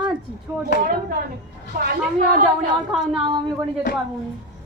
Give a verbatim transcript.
আচ্ছা ছোট আমি আর যাবো না, আমার খাওয়া না, আমি ওখানে যেতে পারবো না।